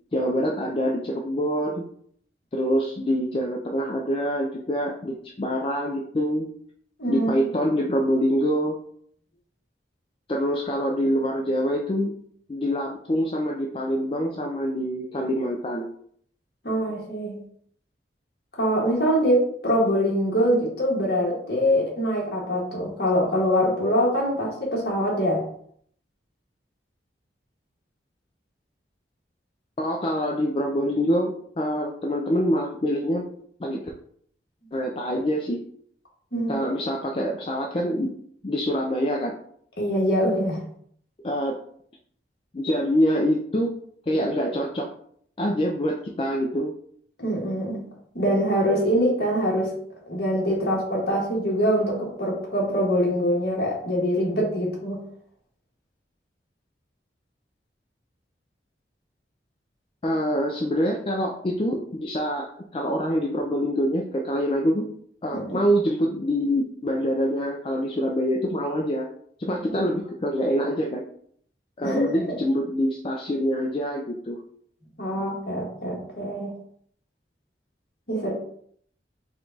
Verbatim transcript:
Jawa Barat ada di Cirebon, terus di Jawa Tengah ada juga di Jepara gitu, di Hmm. Paiton, di Probolinggo. Terus kalau di luar Jawa itu di Lampung sama di Palembang sama di Kalimantan. Oh, I see. Kalau misal di Probolinggo gitu berarti naik apa tuh? Kalau keluar pulau kan pasti pesawat ya. Oh, kalau di Probolinggo eh, teman-teman malah milihnya pakai kereta aja sih. Kalau Hmm. bisa pakai pesawat kan di Surabaya kan. Iya jauh ya. Eh, jamnya itu kayak nggak cocok aja buat kita gitu. Mm-mm. Dan harus ini kan harus ganti transportasi juga untuk ke, Pro- ke Probolinggonya kayak jadi ribet gitu. Eh, sebenarnya kalau itu bisa, kalau orang yang di Probolinggonya kayak kalian aku tuh eh, Mm-mm. mau jemput di bandaranya kalau di Surabaya itu mau aja. Cuma kita lebih ke nggak enak aja kan. Eh, mending dijemput di stasiunnya aja gitu. Oke oke oke. Bisa.